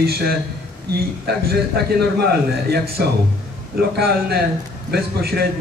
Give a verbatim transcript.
I także takie normalne, jak są, lokalne, bezpośrednie.